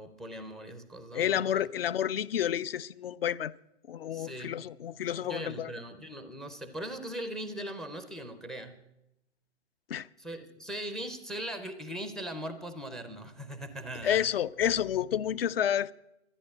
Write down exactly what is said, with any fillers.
poliamor y esas cosas. ¿No? El amor, el amor líquido, le dice Sigmund Bauman, un, un sí. filósofo, un filósofo yo contemporáneo. No, yo no, no sé, por eso es que soy el Grinch del amor, no es que yo no crea. Soy, soy el Grinch, soy la, el Grinch del amor postmoderno. Eso, eso, me gustó mucho esa